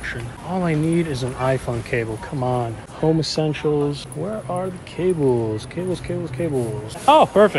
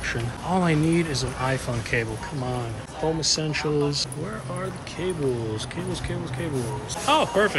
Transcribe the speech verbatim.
All I need is an iPhone cable. Come on. Home essentials. Where are the cables? Cables, cables, cables. Oh, perfect.